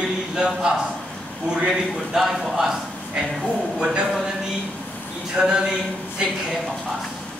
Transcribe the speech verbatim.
really love us, who really would die for us, and who will definitely eternally take care of us.